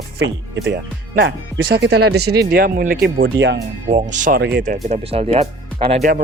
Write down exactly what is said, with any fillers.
V gitu ya. Nah, bisa kita lihat di sini dia memiliki bodi yang bongsor gitu ya. Kita bisa lihat karena dia